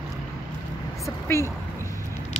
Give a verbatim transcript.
Sepi.